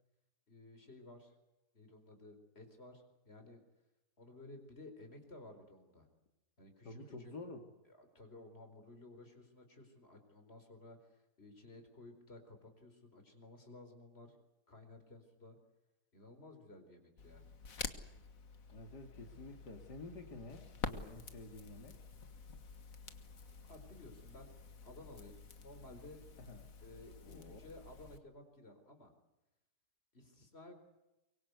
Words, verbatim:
e, şey var. Neydi onun adı? Et var. Yani onu böyle bir de emek de var bir de onda. Hani Tabii küçük çok küçük zor. ya, tabii onun hamuruyla uğraşıyorsun, açıyorsun. a- Ondan sonra e, içine et koyup da kapatıyorsun. Açılmaması lazım onlar kaynarken suda. İnanılmaz güzel bir yemek ya. Evet, evet kesinlikle. Senin peki ne? Böyle en sevdiğin yemek? Abi biliyorsun ben Adanalıyım. Normalde e, ilk Oo. üçe Adana kebap girer ama istisna